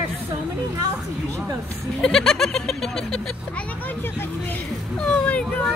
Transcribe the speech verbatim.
There's so many houses you should go see. I like going trick or treating. Oh my god.